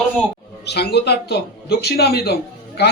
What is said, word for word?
ধর্ম সাঙ্গতার্থ দক্ষিণামিদং